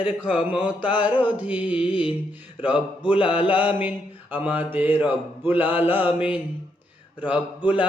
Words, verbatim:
ক্ষমতার অধীন। রব্বুল আলামিন আমাদের রব্বুল আলামিন রব্বুল